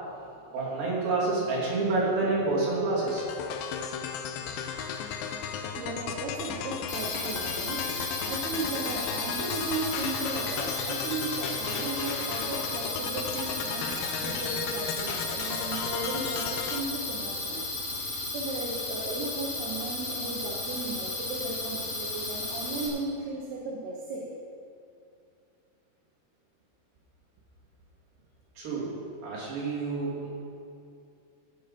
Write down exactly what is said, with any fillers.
Online classes actually better than in-person classes? Yes, that's a good question, Ravi. I think the simplicity is simple approach. I think the online offers flexibility and accessibility at the same time, allowing persistent immersion. So whereas uh, you know how someone can juggle multiple responsibilities and online learning feels like a blessing. True. Actually, you